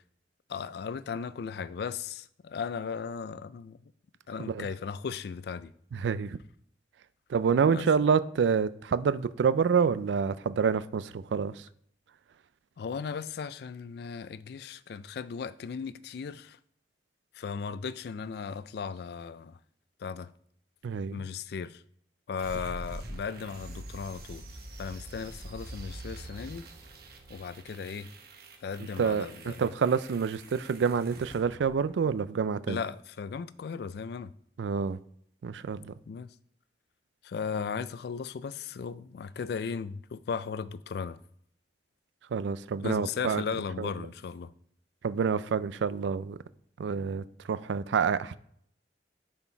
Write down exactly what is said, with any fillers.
آه، قريت عنها كل حاجة، بس انا انا انا خلاص. متكيف، انا هخش البتاع دي. ايوه. طب وناوي ان شاء بس الله ت- تحضر دكتوراه بره ولا هتحضرها هنا في مصر وخلاص؟ هو انا بس عشان الجيش كان خد وقت مني كتير، فما رضيتش ان انا اطلع على بتاع ده ايوه. ماجستير، فبقدم على الدكتوراه على طول. فانا مستني بس اخلص الماجستير السنة دي، وبعد كده ايه، انت اقدم على انت ال... بتخلص الماجستير في الجامعة اللي انت شغال فيها برضو ولا في جامعة تانية؟ لا، في جامعة القاهرة زي ما انا. اه، ما شاء الله. بس فعايز اخلصه بس، وبعد كده ايه نشوف بقى حوار الدكتوراه ده. خلاص، ربنا بس بس هي في يوفقك ان الاغلب شاء بره الله. ان شاء الله. ربنا يوفقك ان شاء الله و- وتروح تحقق